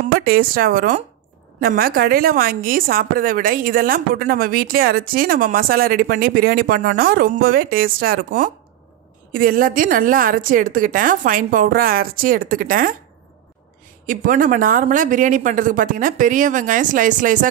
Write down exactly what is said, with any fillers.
ரொம்ப டேஸ்ட்டாக வரும். நம்ம கடையில் வாங்கி சாப்பிட்றத விட இதெல்லாம் போட்டு நம்ம வீட்டிலே அரைச்சி நம்ம மசாலா ரெடி பண்ணி பிரியாணி பண்ணோன்னா ரொம்பவே டேஸ்ட்டாக இருக்கும். இது எல்லாத்தையும் நல்லா அரைச்சி எடுத்துக்கிட்டேன், ஃபைன் பவுடராக அரைச்சி எடுத்துக்கிட்டேன். இப்போ நம்ம நார்மலாக பிரியாணி பண்ணுறதுக்கு பார்த்திங்கன்னா பெரிய வெங்காயம் ஸ்லைஸ் ஸ்லைஸாக